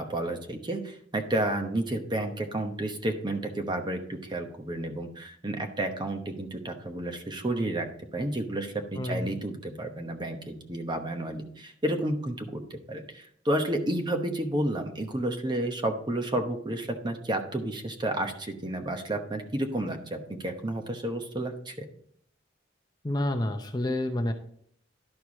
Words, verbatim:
বলা যায় যে একটা নিজের ব্যাংক অ্যাকাউন্টের স্টেটমেন্টটাকে বারবার একটু খেয়াল করবেন এবং উম একটা অ্যাকাউন্টে কিন্তু টাকাগুলো আসলে সরিয়ে রাখতে পারেন। যেগুলো আসলে আপনি হুম, চাইলেই তুলতে পারবেন না ব্যাংকে গিয়ে বা ম্যানুয়ালি। এরকম কিন্তু করতে পারেন। তো আসলে এইভাবে যে বললাম, এগুলো আসলে সবগুলো সর্বোপরি আসলে আপনার কি আত্মবিশ্বাসটা আসছে কিনা বা আসলে আপনার কিরকম লাগছে? আপনি কি এখনো হতাশাগ্রস্ত লাগছে? না, না আসলে মানে